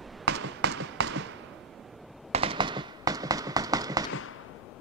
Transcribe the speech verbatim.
(no speech)